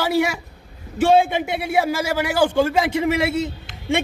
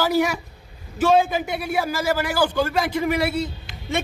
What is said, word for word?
है। जो एक घंटे के लिए एमएलए बनेगा उसको भी पेंशन मिलेगी।